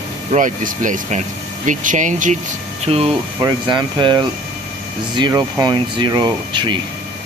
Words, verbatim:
right displacement. We change it to, for example, zero point zero three.